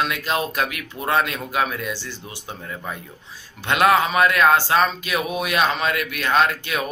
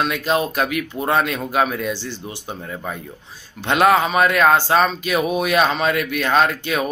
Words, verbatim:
ने कहा वो कभी पूरा नहीं होगा मेरे अजीज दोस्तों, मेरे भाइयों। भला हमारे आसाम के हो या हमारे बिहार के हो